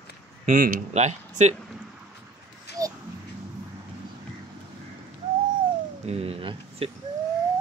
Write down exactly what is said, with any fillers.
嗯，来sit。嗯，来sit。